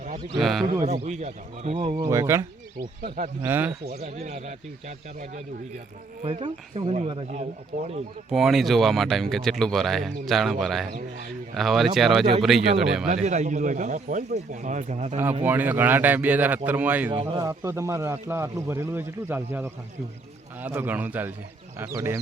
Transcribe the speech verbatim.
વૈકણ પોણી જોવા માટે એમ કે કેટલું ભરાય ચારણ ભરાય સવારે ચાર વાગે ઉભરાઈ ગયો થોડી અમારે હા પોણી ઘણા ટાઈમ બે હજાર સત્તર માં આવ્યું તો તમારે આટલા આટલું ભરેલું હોય કેટલું ચાલશે? આ તો ખાસું આ તો ઘણું ચાલશે આખો ડેમ